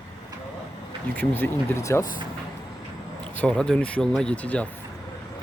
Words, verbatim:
Yükümüzü indireceğiz. Sonra dönüş yoluna geçeceğiz.